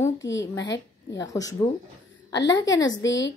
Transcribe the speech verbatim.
की महक या खुशबू अल्लाह के नज़दीक